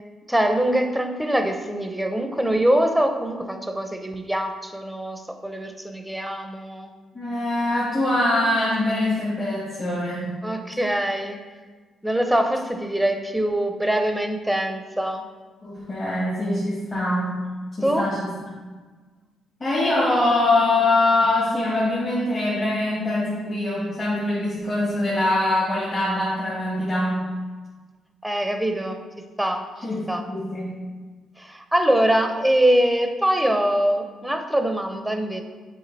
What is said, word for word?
Cioè, lunga e tranquilla che significa? Comunque noiosa o comunque faccio cose che mi piacciono, sto con le persone che amo? Eh, a tua libera interpretazione. Ok, non lo so, forse ti direi più breve ma intensa. Ok, sì, ci sta, ci Tu? sta, ci sta. E io sì, probabilmente breve intenso trio, sempre il discorso della qualità data la quantità. Eh, capito? Ci sta, ci Sì, sì, sta. sì, sì. Allora, e poi ho un'altra domanda invece.